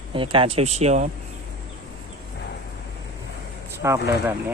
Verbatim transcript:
บรรยากาศชิลๆครับชอบเลยแบบนี้